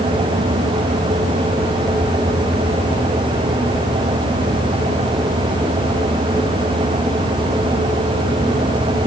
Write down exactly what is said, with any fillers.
(no speech)